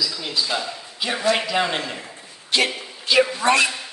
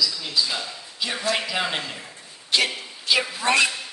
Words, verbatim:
Clean, Scott. Get right down in there. Get, get right